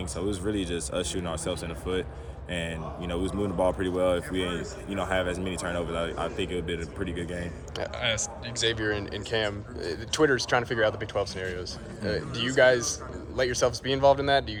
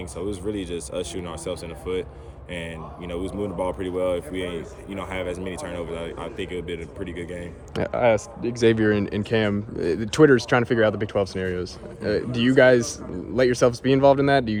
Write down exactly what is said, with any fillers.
So it was really just us shooting ourselves in the foot. And, you know, we was moving the ball pretty well. If we ain't, you know, have as many turnovers, I, I think it would be a pretty good game. Yeah, I asked Xavier and, and Cam, uh, Twitter's trying to figure out the Big twelve scenarios. Uh, do you guys let yourselves be involved in that? Do you